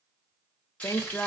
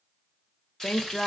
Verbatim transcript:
Thanks, John.